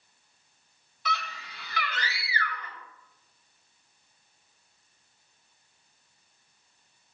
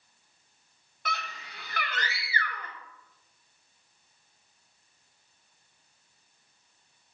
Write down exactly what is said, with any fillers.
(no speech)